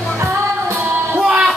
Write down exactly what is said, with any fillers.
Wah!